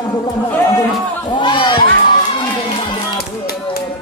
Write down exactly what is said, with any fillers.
bukan, bukan.